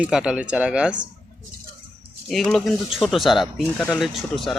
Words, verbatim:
কাঁঠালের চারা গাছ, এগুলো কিন্তু ছোট চারা, পিঙ্ক কাঁঠালের ছোট চারা।